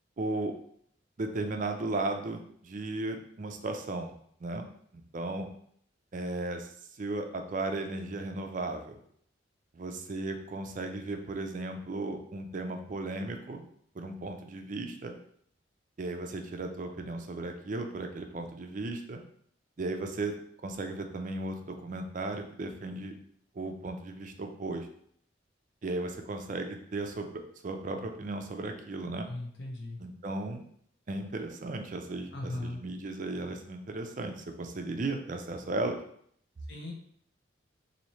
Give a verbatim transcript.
o determinado lado de uma situação, né. Então, eh, se o a tua área é energia renovável, você consegue ver, por exemplo, um tema polêmico por um ponto de vista, e aí você tira a tua opinião sobre aquilo por aquele ponto de vista, e aí você consegue ver também um outro documentário que defende o ponto de vista oposto. E aí você consegue ter a sua pró sua própria opinião sobre aquilo, né. Entendi. Então, é interessante essas essas Aham. mídias aí, elas são interessantes. Você conseguiria ter acesso a elas? Sim.